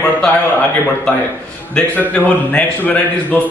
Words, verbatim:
बढ़ता है और आगे बढ़ता है। देख सकते हो नेक्स्ट वेराइटीज दोस्तों